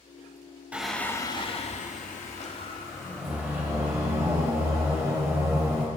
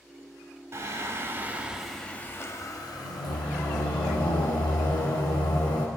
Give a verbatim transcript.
(no speech)